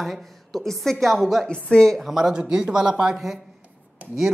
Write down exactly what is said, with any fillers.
है। तो इससे क्या होगा, इससे हमारा जो गिल्ट वाला पार्ट है ये